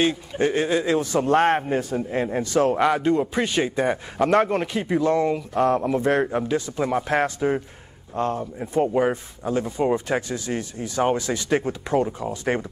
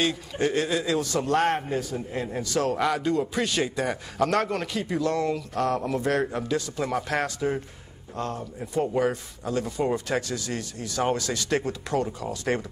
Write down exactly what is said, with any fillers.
It, it, it was some liveness, and, and, and so I do appreciate that. I'm not going to keep you long. Uh, I'm a very I'm disciplined. My pastor um, in Fort Worth, I live in Fort Worth, Texas. He's, he's always say stick with the protocol, stay with the